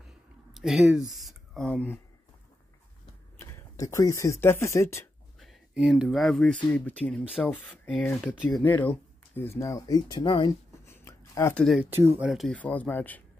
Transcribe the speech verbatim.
his um, decrease his deficit in the rivalry series between himself and Tetsuya Naito is now eight to nine after their two out of three falls match